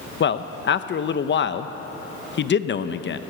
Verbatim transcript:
Well, after a little while, he did know him again.